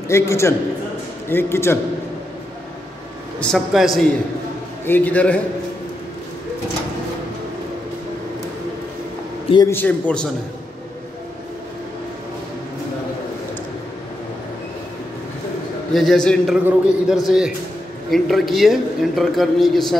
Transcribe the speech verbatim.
एक किचन, एक किचन, सबका ऐसे ही है। एक इधर है, ये भी सेम पोर्शन है। ये जैसे इंटर करोगे, इधर से इंटर किए, इंटर करने के साथ